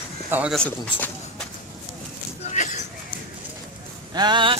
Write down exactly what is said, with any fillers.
আমার কাছে পৌঁছ। হ্যাঁ